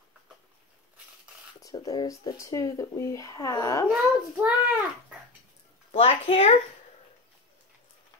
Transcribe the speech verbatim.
So there's the two that we have. Now it's black. Black hair?